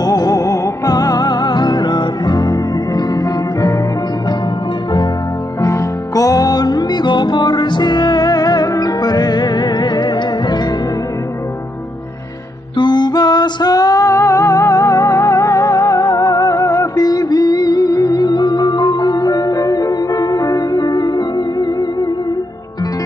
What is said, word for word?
Oh, para ti, conmigo por siempre, tú vas a vivir.